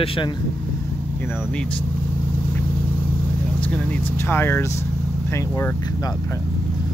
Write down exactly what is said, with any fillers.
You know, needs, you know, it's going to need some tires, paint work, not